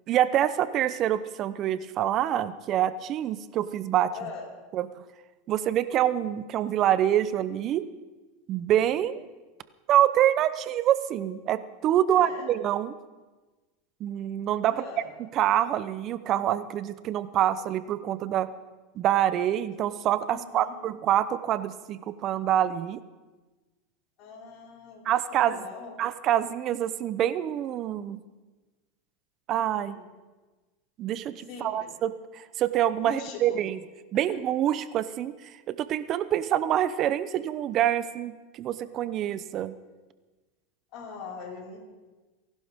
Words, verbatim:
E até essa terceira opção que eu ia te falar, que é a Teams, que eu fiz bate, você vê que é um, que é um vilarejo ali, bem alternativo, assim. É tudo avião. Não dá para pegar um carro ali. O carro, acredito que não passa ali por conta da, da areia. Então, só as quatro por quatro, o quadriciclo para andar ali. Ah, As, que cas... legal. As casinhas, assim, bem. Ai, deixa eu te falar Sim. se eu, se eu tenho alguma Rústico. referência. Bem rústico, assim. Eu tô tentando pensar numa referência de um lugar, assim, que você conheça. Ah, olha.